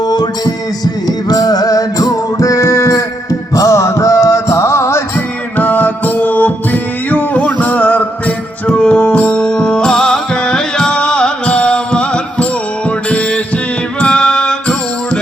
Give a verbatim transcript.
ശിവനുടെ പാദതാരിണ കൂപ്പിയുണർത്തിച്ചു